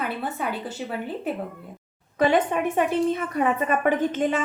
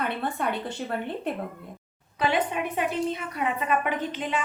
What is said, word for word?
आणि मग साडी कशी बनली ते बघूया. कलर साडीसाठी मी हा खणाचा कापड घेतलेला